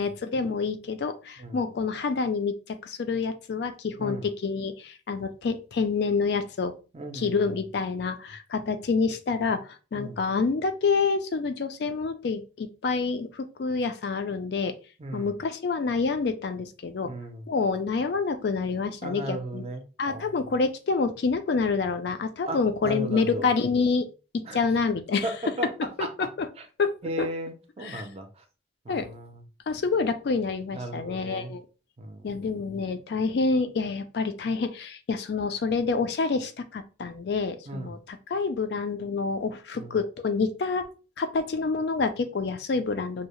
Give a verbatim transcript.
やつでもいいけど、うん、もうこの肌に密着するやつは基本的に、うん、あのて天然のやつを着るみたいな形にしたら、うん、なんかあんだけその女性ものっていっぱい服屋さんあるんで、うんまあ、昔は悩んでたんですけど、うん、もう悩まなくなりましたね、逆に。ね、あ、多分これ着ても着なくなるだろうな。あ、多分これメルカリに行っちゃうなみたいな。へえ、そうなんだ。はい。あ、すごい楽になりましたね。ねうん、いや、でもね、大変、いや、やっぱり大変。いや、その、それでおしゃれしたかったんで、その、高いブランドの服と似た形のものが結構安いブランド